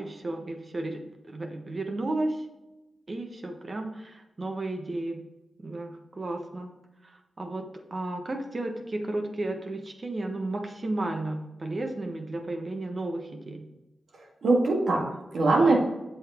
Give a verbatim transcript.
И всё, и всё, ре в вернулась, и всё, прям новые идеи. Да, классно. А вот, а как сделать такие короткие отвлечения, ну, максимально полезными для появления новых идей? Ну, тут так. Главное